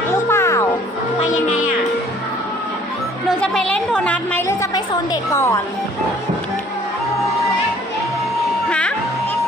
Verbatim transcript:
หรือเปล่าไปยังไงอ่ะหนูจะไปเล่นโดนัทไหมหรือจะไปโซนเด็กก่อน